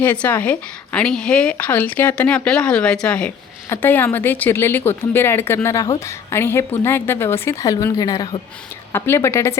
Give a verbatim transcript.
घ्यायचं आहे आणि हे हलक्या हाताने आपल्याला हलवायचं आहे। आता यामध्ये चिरलेली कोथिंबीर ॲड करणार आहोत आणि हे पुन्हा एकदा व्यवस्थित हलवून घेणार आहोत। आपले बटाट्याचे